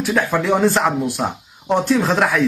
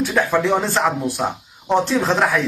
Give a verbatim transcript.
تدح فدي أنا سعد موسى أو تيم خضر حي